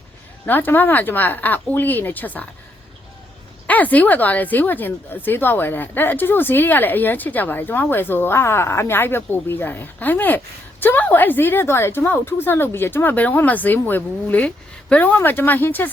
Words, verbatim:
နော်ကျမကကျမအာအိုးလေးနဲ့ချက်စားအဲဈေးဝယ်သွားတယ်ဈေးဝယ်ချင်းဈေးသွားဝယ်တယ်တချို့ဈေးတွေကလည်းအရန်ချစ်ကြပါတယ်ကျမဝယ်ဆိုအာအများကြီးပဲပို့ပေးကြတယ်ဒါပေမဲ့ကျမကိုအဲဈေးထဲသွားတယ်ကျမကိုထူးဆန်းလုပ်ပြီးကျမဘယ်တော့မှဈေးမဝယ်ဘူးလေဘယ်တော့မှကျမဟင်းချက်